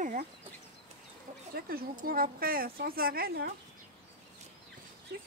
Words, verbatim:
Tu sais que je vous cours après sans arrêt là.